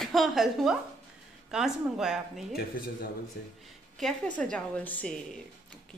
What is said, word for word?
का हलवा कहाँ से मंगवाया आपने? ये कैफे सजावल से। कैफे सजावल से